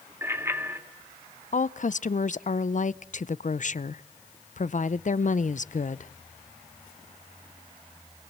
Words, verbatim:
All customers are alike to the grocer, provided their money is good.